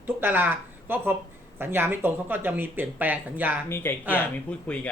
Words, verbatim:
ทุกดาราเพราะพอสัญญาไม่ตรงเขาก็จะมีเปลี่ยนแปลงสัญญามีไก่เกลี่ยมีพูดคุยกัน